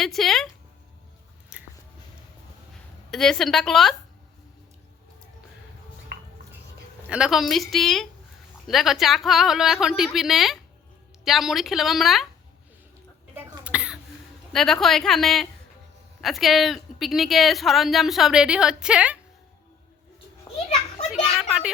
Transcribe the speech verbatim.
হয়েছে যে সেন্টা ক্লজ, দেখো মিষ্টি, দেখো চা খাওয়া হলো এখন টিফিনে, চা মুড়ি খেলাম আমরা। দেখো এখানে আজকে পিকনিকের সরঞ্জাম সব রেডি হচ্ছে, সিঙ্গারা পার্টি